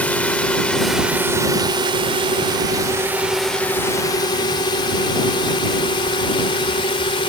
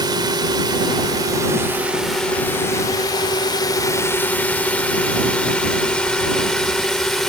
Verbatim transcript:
(no speech)